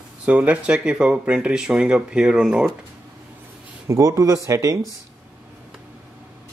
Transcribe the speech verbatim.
So let's check if our printer is showing up here or not. Go to the settings,